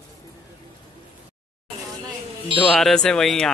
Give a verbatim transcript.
दोबारा से वही